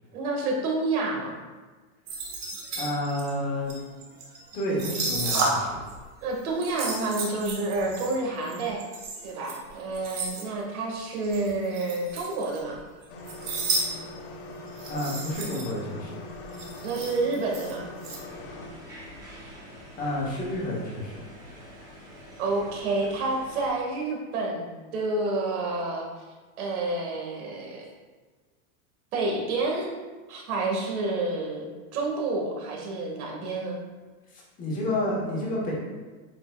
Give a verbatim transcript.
那是东亚吗？呃，对，是东亚。那东亚的话呢，就是中日韩呗，对吧？呃，那它是中国的吗？呃，不是中国的城市。那是日本的吗？呃，是日本的城市。OK， 它在日本的呃北边还是中部还是南边呢？你这个你这个北